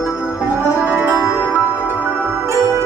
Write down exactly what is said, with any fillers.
(no speech)